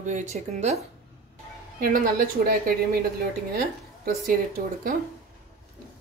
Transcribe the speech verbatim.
ഉപയോഗിച്ചേക്കുന്നത്. എണ്ണ നല്ല ചൂടായി കഴിയുമ്പോൾ ഇതിലോട്ട് ഇങ്ങനെ പ്രസ് ചെയ്തിട്ട് കൊടുക്കാം.